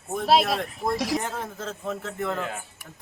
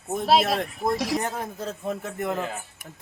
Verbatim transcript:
કોઈ બી આવે કોઈ બી નીકળે ને તરત ફોન કરી દેવાનો.